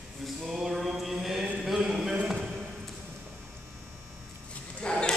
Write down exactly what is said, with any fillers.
We slowly roll your head, building momentum.